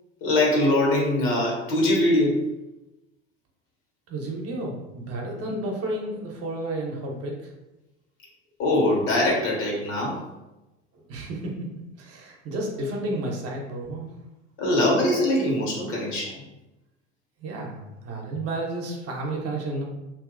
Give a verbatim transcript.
like loading uh, two G video. To the video, better than buffering the forever and heartbreak. Oh, direct attack now. Just defending my side, bro. Love is like emotional connection. Yeah, arranged marriage is family connection. No?